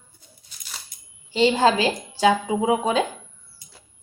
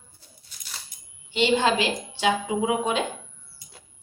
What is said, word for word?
এইভাবে চার টুকরো করে